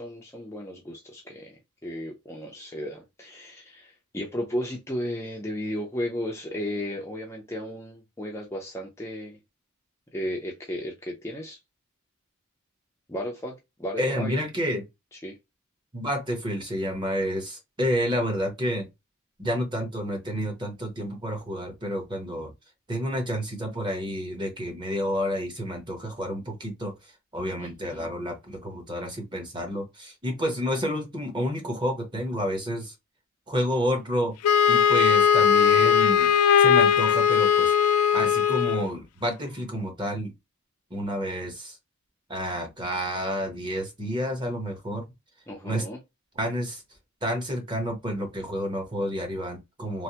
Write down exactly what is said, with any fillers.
son, son buenos gustos que, que uno se da. Y a propósito de, de videojuegos, eh, obviamente aún juegas bastante eh, el que, el que tienes, Battlefield, Eh, Battlefield, mira que sí. Battlefield se llama, es eh, la verdad que ya no tanto, no he tenido tanto tiempo para jugar, pero cuando tengo una chancita por ahí de que media hora y se me antoja jugar un poquito, obviamente Ujú. agarro la, la computadora sin pensarlo. Y pues no es el último, único juego que tengo, a veces juego otro y pues también se me antoja, pero pues así como Battlefield como tal, una vez a cada diez días a lo mejor. No es Ujú. tan, es tan cercano, pues lo que juego, no juego diario an- como